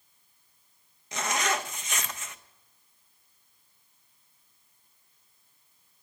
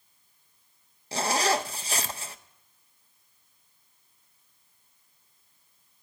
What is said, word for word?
(no speech)